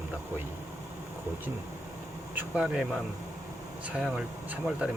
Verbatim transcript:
거의 거진 초반에만 사양을 삼월 달에